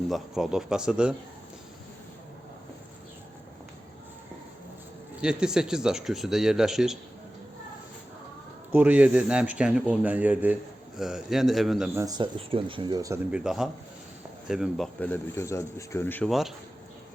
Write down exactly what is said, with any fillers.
Bunda kladovkasıdır. yeddi səkkiz daş kürsüdə yerləşir. Quru yerdir, nəmişkənlik olmayan yerdir. E, yəni evində mən sizə üst görünüşünü göstərdim bir daha. Evin bax belə bir gözəl üst görünüşü var.